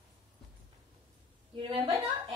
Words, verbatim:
You remember now?